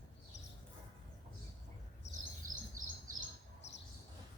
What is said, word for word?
(no speech)